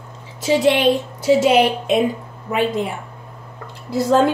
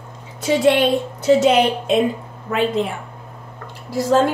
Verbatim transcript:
today, today, and right now. Just let me